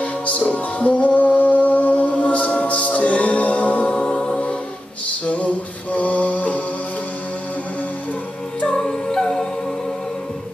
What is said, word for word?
so close and still, so far.